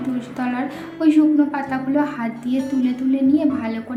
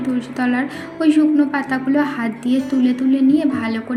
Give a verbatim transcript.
তুলসী তলার ওই শুকনো পাতাগুলো হাত দিয়ে তুলে তুলে নিয়ে ভালো করে